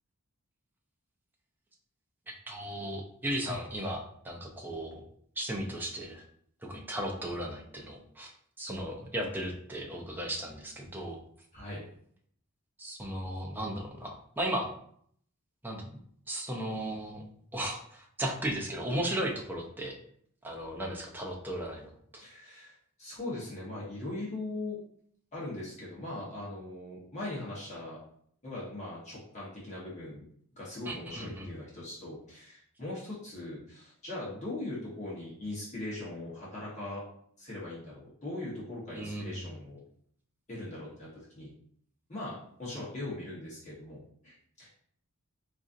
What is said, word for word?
えっと、ゆりさん、今、なんかこう、趣味として、特にタロット占いっていうのを、その、やってるってお伺いしたんですけど、はい。その、なんだろうな。まあ今、なんだ、その、おざっくりですけど、面白いところって、あの、何ですか、タロット占いの。そうですね。まあ、いろいろあるんですけど、まあ、あの、前に話したのが、まあ、直感的な部分がすごく面白いっうんうんていうのは一つと、もう一つ、じゃあ、どういうところにインスピレーションを働かせればいいんだろう。どういうところからうん。インスピレーショうん。ンを得るんだろうってなった時に、まあ、もちろん絵を見るんですけれども、